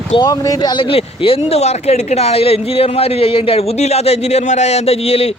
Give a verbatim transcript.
Concrete അല്ലെങ്കിൽ എന്ത് work എടുക്കണമെങ്കിലും എഞ്ചിനീയർമാർ ചെയ്യേണ്ടതാണ്. ബുദ്ധിയില്ലാത്ത എഞ്ചിനീയർമാരായ എന്താ ചെയ്യൽ?